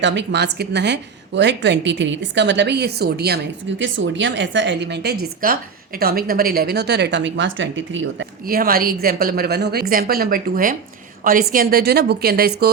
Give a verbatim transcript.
Atomic mass कितना है, वो है ट्वेंटी थ्री। इसका मतलब है ये सोडियम है, क्योंकि सोडियम ऐसा एलिमेंट है जिसका एटॉमिक नंबर इलेवन होता है और एटॉमिक मास ट्वेंटी थ्री होता है। ये हमारी एग्जाम्पल नंबर वन हो गई। एग्जाम्पल नंबर टू है और इसके अंदर जो है ना बुक के अंदर इसको